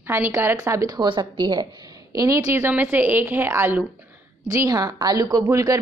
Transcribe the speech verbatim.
हानिकारक साबित हो सकती है। इन्हीं चीज़ों में से एक है आलू। जी हाँ, आलू को भूलकर